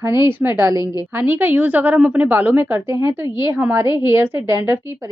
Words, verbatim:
हनी इसमें डालेंगे। हनी का यूज अगर हम अपने बालों में करते हैं तो ये हमारे हेयर से डैंड्रफ की